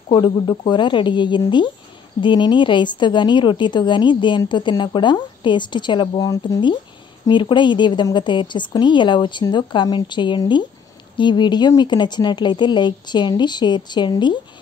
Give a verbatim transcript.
కోడిగుడ్డు కూర రెడీ అయ్యింది. దీనిని రైస్తో కానీ రోటీతో కానీ దేనితో తిన్నా కూడా టేస్ట్ చాలా బాగుంటుంది. మీరు కూడా ఇదే విధంగా తయారు చేసుకుని ఎలా వచ్చిందో కామెంట్ చేయండి. ఈ వీడియో మీకు నచ్చినట్లయితే లైక్ చేయండి, షేర్ చేయండి.